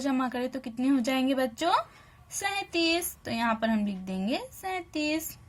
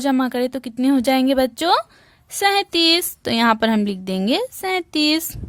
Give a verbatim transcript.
जमा करें तो कितने हो जाएंगे बच्चों? सैंतीस। तो यहाँ पर हम लिख देंगे सैंतीस।